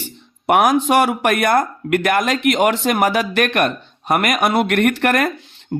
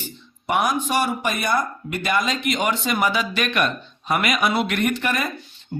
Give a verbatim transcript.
पाँच सौ रुपया विद्यालय की ओर से मदद देकर हमें अनुग्रहित करें।